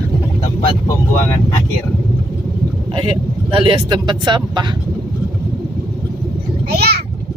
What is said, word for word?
tempat pembuangan akhir. Alias tempat sampah.